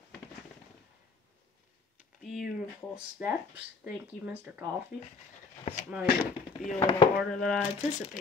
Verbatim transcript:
Beautiful steps. Thank you, Mister Coffee. This might be a little harder than I anticipated.